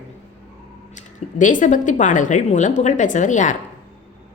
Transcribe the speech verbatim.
தேசபக்தி பாடல்கள் மூலம் புகழ் பெற்றவர் யார்?